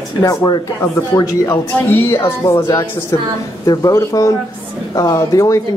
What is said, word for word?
network of the four G L T E, as well as access to their Vodafone. Uh, the only thing